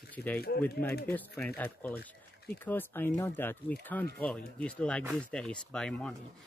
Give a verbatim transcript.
today with my best friend at college, because I know that we can't buy this like these days by money.